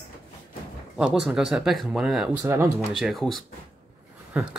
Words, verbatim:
Well, I was going to go to that Beckham one and also that London one this year, of course.